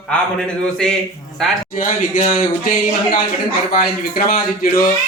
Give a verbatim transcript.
ఆ మునిని చూసి సాక్షి విద్య ఉజ్జయిని మంగళాన్ని పరిపాలించి విక్రమాదిత్యుడు